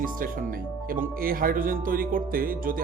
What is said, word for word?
station নেই এবং এই হাইড্রোজেন তৈরি করতে যদি